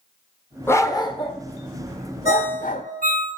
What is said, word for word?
(no speech)